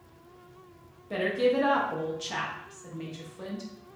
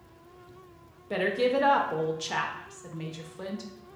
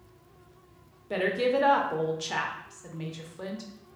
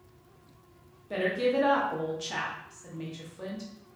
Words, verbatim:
"Better give it up, old chap," said Major Flint.